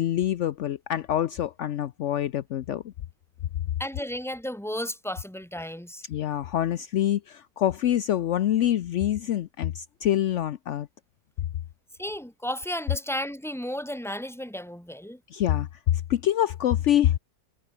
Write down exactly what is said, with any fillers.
Believable and also unavoidable though. And the ring at the worst possible times. Yeah, honestly, coffee is the only reason I'm still on earth. Same, coffee understands me more than management ever will. Yeah, speaking of coffee,